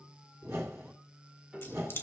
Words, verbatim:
(no speech)